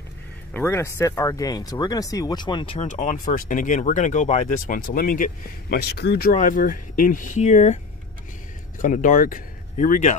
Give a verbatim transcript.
And we're gonna set our gain. So we're gonna see which one turns on first. And again, we're gonna go by this one. So let me get my screwdriver in here. It's kind of dark. Here we go.